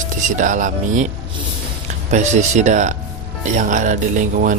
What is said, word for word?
pestisida alami, pestisida yang ada di lingkungan